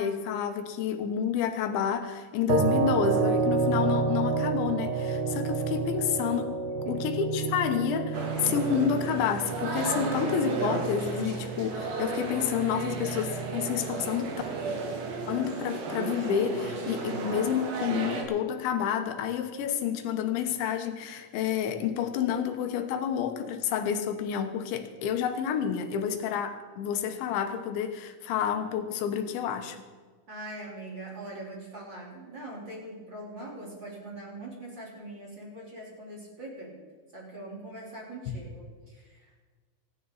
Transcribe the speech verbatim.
Ele falava que o mundo ia acabar em dois mil e doze, que no final não, não acabou, né? Só que eu fiquei pensando, o que, que a gente faria se o mundo acabasse? Porque são tantas hipóteses e, tipo, eu fiquei pensando, nossa, as pessoas estão se esforçando tanto pra, pra viver e, e mesmo com o mundo todo acabado. Aí eu fiquei assim, te mandando mensagem, é, importunando, porque eu tava louca pra saber sua opinião, porque eu já tenho a minha. Eu vou esperar você falar pra poder falar um pouco sobre o que eu acho. Ai, amiga, olha, eu vou te falar. Não, tem problema, você pode mandar um monte de mensagem pra mim, eu sempre vou te responder super bem. Sabe que eu amo conversar contigo.